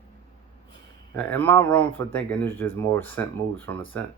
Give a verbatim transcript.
Am I wrong for thinking it's just more scent moves from a scent?